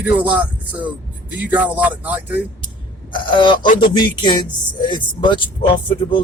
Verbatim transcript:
You do a lot, so do you drive a lot at night too? Uh, on the weekends, it's much profitable